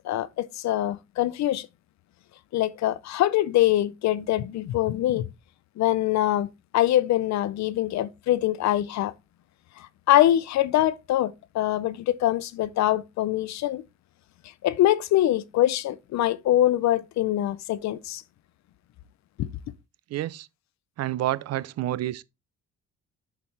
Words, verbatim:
uh, it's uh, confusion. Like, uh, how did they get that before me when uh, I have been uh, giving everything I have? I had that thought, uh, but it comes without permission. It makes me question my own worth in uh, seconds. Yes, and what hurts more is